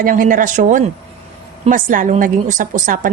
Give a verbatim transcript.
kanyang henerasyon. Mas lalong naging usap-usapan